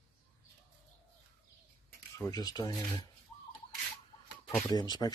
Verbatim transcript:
So we're just doing a property inspection.